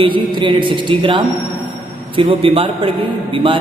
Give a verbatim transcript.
three hundred sixty ग्राम। फिर वो बीमार पड़ गई। बीमार